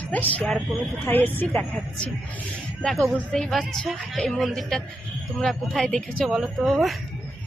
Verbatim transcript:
Share করবো কোথায় এসেছি দেখাচ্ছি। দেখো বুঝতেই পারছো এই মন্দিরটা তোমরা কোথায় দেখেছো বলো তো?